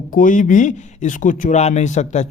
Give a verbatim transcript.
कोई भी इसको चुरा नहीं सकता।